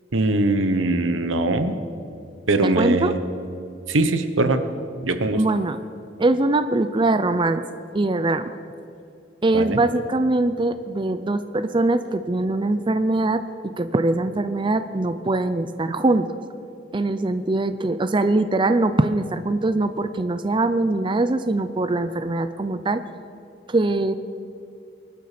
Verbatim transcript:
Mm, no, pero ¿Te cuento? me... Sí, sí, sí, por favor. Yo con gusto. Bueno, es una película de romance y de drama. Es Vale. básicamente de dos personas que tienen una enfermedad y que por esa enfermedad no pueden estar juntos. En el sentido de que, o sea, literal no pueden estar juntos no porque no se amen ni nada de eso, sino por la enfermedad como tal, que